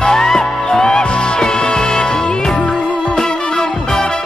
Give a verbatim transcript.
(no speech)